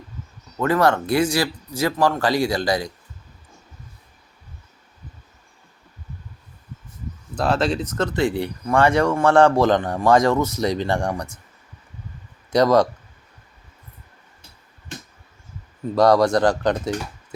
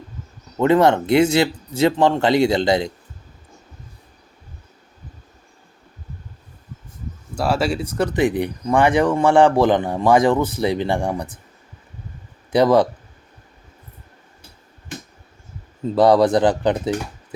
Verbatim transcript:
उडी मार, घे झेप झेप मारून खाली घे त्याला डायरेक्ट. दादागिरीच करतंय ते. माझ्यावर मला बोला ना, माझ्यावर रुसलंय बिना कामाचं. त्या बघ बाबाचा राग काढतंय.